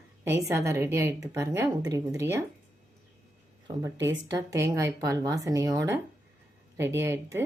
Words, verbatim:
நெய் சாதம் ரெடி ஆகிடுது பாருங்கள், உதிரி உதிரியாக ரொம்ப டேஸ்ட்டாக தேங்காய் பால் வாசனையோடு ரெடி ஆகிடுது.